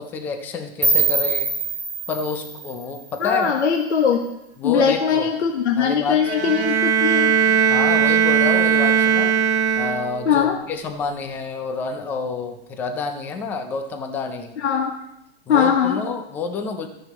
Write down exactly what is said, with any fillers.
फिर एक्सचेंज कैसे करे? पर वो उसको वो पता है, हाँ वही तो, वो ब्लैक देखो मनी को बाहर मेरी बात, निकलने के लिए तो किया। हाँ वही बोल रहा हूँ, मेरी बात सुनो। अ, जो हाँ मुकेश अंबानी है और अन- ओ, फिर अदानी है ना, गौतम अदानी, हाँ वो हाँ हाँ दोनों वो दोनों